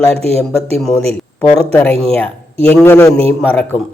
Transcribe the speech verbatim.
തൊള്ളായിരത്തി എൺപത്തി മൂന്നിൽ പുറത്തിറങ്ങിയ എങ്ങനെ നീ മറക്കും